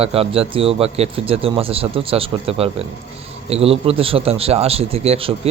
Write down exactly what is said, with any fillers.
কাঠ জাতীয় বা ক্যাটফিশ জাতীয় মাছের সাথেও চাষ করতে পারবেন। এগুলো প্রতি শতাংশে আশি থেকে একশো পিস